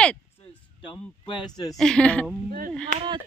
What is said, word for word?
Stump versus stump.